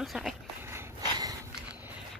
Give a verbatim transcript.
I'm sorry.